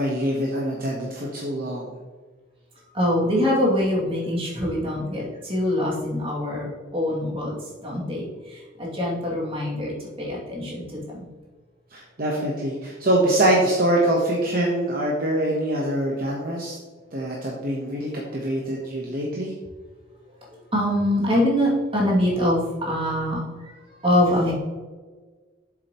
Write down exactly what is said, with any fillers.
I leave it unattended for too long. Oh, they have a way of making sure we don't get too lost in our own worlds, don't they? A gentle reminder to pay attention to them. Definitely. So, besides historical fiction, are there any other genres that have been really captivated you lately? Um, I've been uh, on a bit of uh, of a